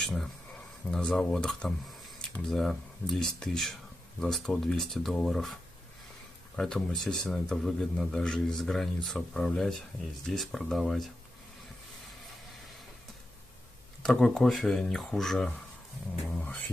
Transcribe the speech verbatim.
на заводах там за десять тысяч, за сто-двести долларов. Поэтому, естественно, это выгодно даже из границу отправлять и здесь продавать. Такой кофе не хуже